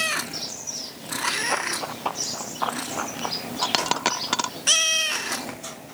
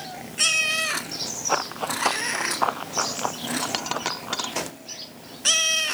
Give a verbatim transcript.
(no speech)